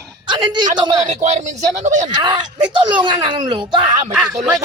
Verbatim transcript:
Ano dito? Ano ba requirements yan? Ano ba yan? Ah, may tulungan ng lupa. Ah, may tutulungan.